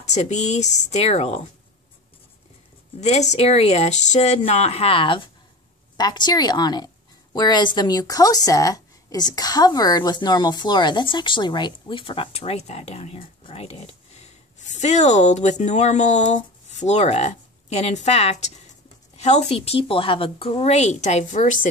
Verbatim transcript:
to be sterile. This area should not have bacteria on it, whereas the mucosa is covered with normal flora. That's actually right. We forgot to write that down here, or I did. Filled with normal flora. And in fact, healthy people have a great diversity